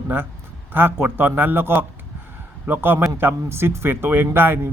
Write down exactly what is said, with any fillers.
นะถ้ากดตอนนั้นแล้วก็แล้วก็ไม่จำซิดเฟสตัวเองได้นี่